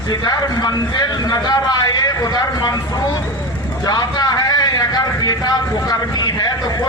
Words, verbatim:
जिधर मंजिल नजर आए उधर मंसूर जाता है, अगर बेटा कुकर्मी है तो